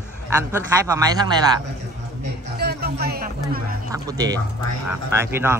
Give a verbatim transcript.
อันเพิ่นขายผ้าไหมทั้งไหนล่ะเดินตรงไปทางกุฏิไปพี่น้อง